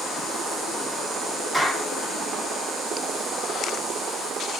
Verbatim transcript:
(no speech)